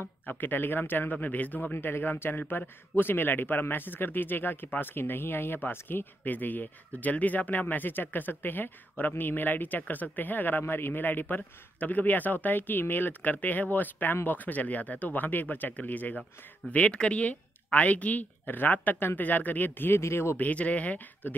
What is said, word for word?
आपके Telegram channel पर मैं भेज दूंगा, अपने टेलीग्राम चैनल पर उस ईमेल आईडी पर आप मैसेज कर दीजिएगा कि पास की नहीं आई है, पास की भेज दीजिए। तो जल्दी से अपने आप मैसेज चेक कर सकते हैं और अपनी ईमेल आईडी चेक कर सकते हैं। अगर हमारी ईमेल आईडी पर कभी कभी ऐसा होता है कि ईमेल करते हैं वो स्पैम बॉक्स में चले जाता है, तो वहाँ भी एक बार चेक कर लीजिएगा। वेट करिए, आएगी, रात तक का इंतजार करिए, धीरे धीरे वो भेज रहे हैं तो